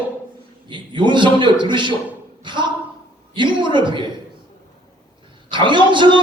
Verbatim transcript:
윤석열 들으시오. 다 인물을 부여해요. 강용석은